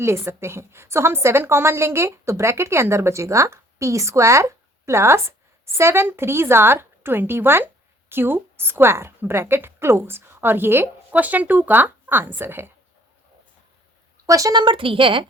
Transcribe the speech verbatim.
ले सकते हैं। सो so, हम सेवन कॉमन लेंगे तो ब्रैकेट के अंदर बचेगा P square plus seven three jar twenty one Q square, bracket close. और ये क्वेश्चन टू का आंसर है। क्वेश्चन नंबर थ्री है